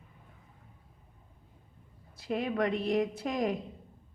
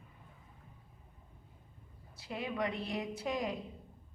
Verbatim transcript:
छः बड़िए छः।